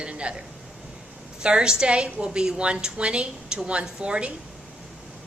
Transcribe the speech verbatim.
than another. Thursday will be one twenty to one forty.